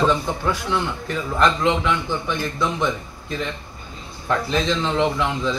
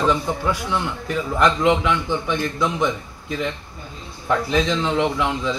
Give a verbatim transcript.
आमकां प्रश्न ना कित्याक आज लॉकडावन करपाक एकदम बरें कित्याक फाटलें जेन्ना लॉकडावन जालें